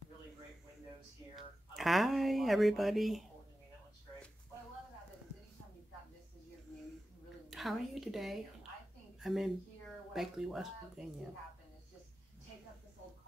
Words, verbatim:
Really great windows here. Hi, everybody. How are you today? I'm in Beckley, West Virginia.